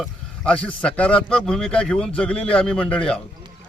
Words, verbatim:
अशी सकारात्मक भूमिका घेऊन जगलेली आम्ही मंडळी आहोत.